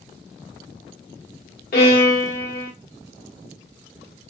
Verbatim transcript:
(no speech)